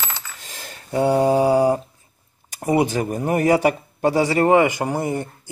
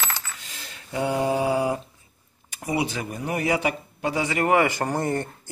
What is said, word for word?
отзывы. Ну, я так подозреваю, что мы